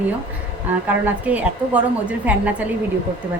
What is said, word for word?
কারণ আজকে এত গরম ওর জন্য ফ্যান না চালিয়ে ভিডিও করতে পারছি।